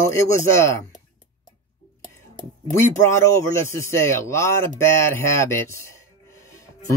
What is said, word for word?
It was, uh, we brought over, let's just say, a lot of bad habits